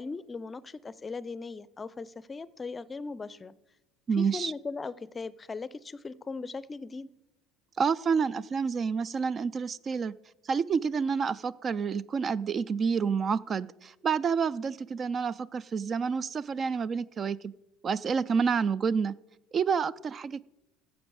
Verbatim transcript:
علمي لمناقشة أسئلة دينية أو فلسفية بطريقة غير مباشرة. في ماشي. فيلم كده أو كتاب خلاكِ تشوفي الكون بشكل جديد؟ آه فعلًا أفلام زي مثلًا Interstellar خلّتني كده إن أنا أفكّر الكون قد إيه كبير ومُعقّد، بعدها بقى فضلت كده إن أنا أفكّر في الزمن والسفر يعني ما بين الكواكب، وأسئلة كمان عن وجودنا. إيه بقى أكتر حاجة